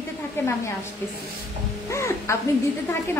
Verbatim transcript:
দিতে থাকেন, আমি আসতেছি। আপনি দিতে থাকেন।